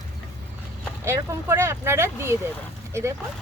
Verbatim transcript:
এরকম করে আপনারা দিয়ে দেবেন। এই দেখুন